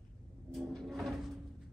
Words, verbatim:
(no speech)